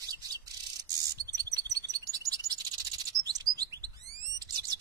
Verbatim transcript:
(no speech)